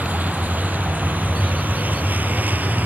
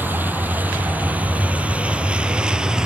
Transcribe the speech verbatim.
(no speech)